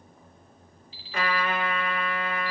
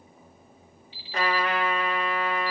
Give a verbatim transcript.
(no speech)